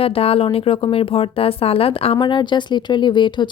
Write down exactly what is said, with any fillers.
ডাল, অনেক রকমের ভর্তা, সালাদ। আমার আর জাস্ট লিটারালি ওয়েট হচ্ছে